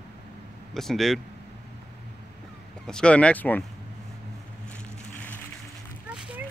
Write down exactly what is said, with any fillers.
Listen, dude. Let's go to the next one.